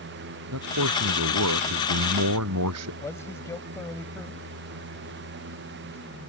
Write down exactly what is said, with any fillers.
That portion of their work has been more and more shaped. Was his guilt thoroughly proved?